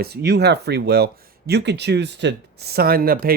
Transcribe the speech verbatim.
You have free will. You could choose to sign the paper.